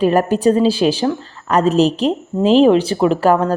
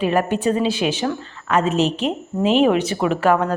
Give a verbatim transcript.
തിളപ്പിച്ചതിന് ശേഷം അതിലേക്ക് നെയ്യ് ഒഴിച്ച് കൊടുക്കാവുന്നതാണ്.